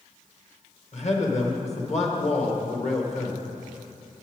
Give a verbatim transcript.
Ahead of them was the black wall of the rail cutting.